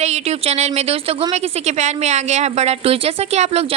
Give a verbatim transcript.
YouTube channel में दोस्तों गुम्मे किसी के प्यार में आ गया है बड़ा ट्विस्ट। जैसा कि आप लोग